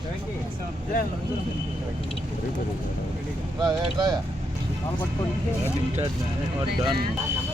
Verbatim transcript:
Try, try.